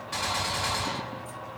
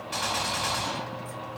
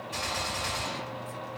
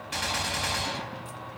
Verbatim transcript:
(no speech)